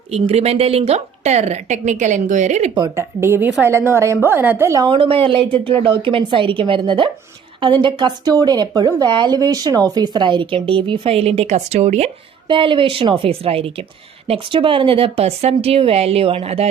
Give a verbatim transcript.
Incremental income, ടെർ technical enquiry report. D V file എന്ന് പറയുമ്പോൾ അതിനകത്ത് ലോണുമായി റിലേറ്റഡ് ഡോക്യുമെന്റ്സ് ആയിരിക്കും വരുന്നത്. അതിന്റെ കസ്റ്റോഡിയൻ എപ്പോഴും വാല്യുവേഷൻ ഓഫീസർ ആയിരിക്കും. ഡി വി ഫയലിന്റെ കസ്റ്റോഡിയൻ വാല്യുവേഷൻ ഓഫീസർ ആയിരിക്കും. നെക്സ്റ്റ് പറഞ്ഞത് പെർസെപ്റ്റീവ് വാല്യൂ ആണ്. അതായത്